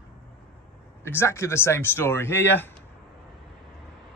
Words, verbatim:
Exactly the same story here.